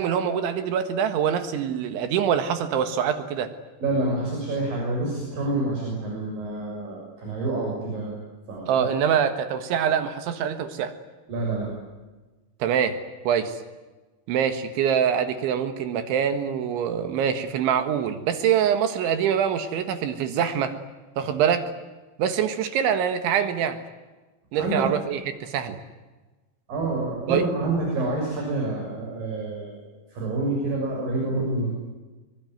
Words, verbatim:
اللي هو موجود عليه دلوقتي ده هو نفس ال القديم والّا حصل توسعات وكده؟ لا، لا، ما حصلش أي حاجة، هو بس اترمم عشان كان كان هيُقع وكده، ف آه، إنما كتوسعة لأ، ما حصلش عليه توسعة. لا، لا، لأ. تمام، كويس. ماشي كده، أدي كده ممكن مكان وماشي في المعقول، بس هي مصر القديمة بقى مشكلتها في ال في الزحمة، تاخد بالك؟ بس مش مشكلة، أنا نتعامل يعني، نركن العربية في عندك أي حتة سهلة. آه، طيب طيب عندك لو عايز حاجة آآ فرعوني كده بقى قريبة برضه من